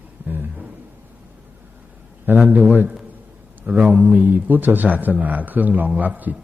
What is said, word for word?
ดังนั้นจึงว่าเรามีพุทธศาสนาเครื่องรองรับจิต